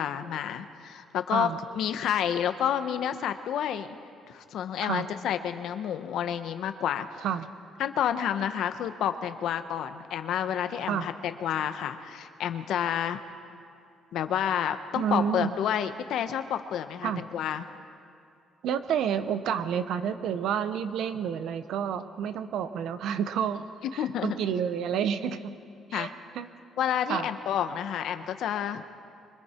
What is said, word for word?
ปลามา แล้วก็ค่ะมีไข่แล้วก็มีเนื้อสัตว์ด้วย ส่วนของแอมอาจจะใส่ค่ะเป็นเนื้อหมูอะไรอย่างงี้มากกว่าค่ะขั้นตอนทำนะคะคือปอกแตงกวาก่อนแอมมาเวลาที่แอมผัดแตค่ะงกวาค่ะแอมจะแบบว่าต้ออืงปอกเปลือกด้วมยพี่แต่ชอบปอกเปลือกไหมคะแตงกค่ะวาแล้วแต่โอกาสเลยค่ะถ้าเกิดว่ารีบเร่งหรืออะไรก็ไม่ต้องปอกมันแล้วค่ะก็อืม ก็กินเลยอะไรอย่างเงี้ยค่ะค่ะเวลาที่ค่ะแอมปอกนะคะแอมก็จะ